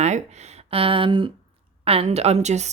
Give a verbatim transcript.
out. Um, and I'm just